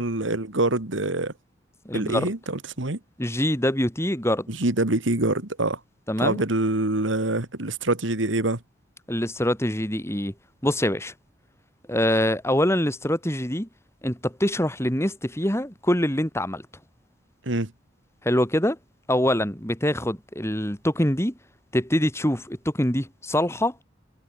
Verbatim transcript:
ال- الجارد آه، الايه الجارد، انت قلت اسمه ايه؟ جي دبليو تي جارد. جي دبليو تي جارد، اه. طب تمام. ال آه، الاستراتيجي دي ايه بقى؟ الاستراتيجي دي ايه؟ بص يا باشا، آه، اولا الاستراتيجي دي انت بتشرح للنست فيها كل اللي انت عملته. امم. حلو كده. اولا بتاخد التوكن دي، تبتدي تشوف التوكن دي صالحة